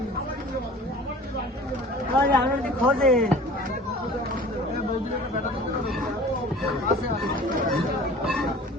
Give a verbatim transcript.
খোঁজে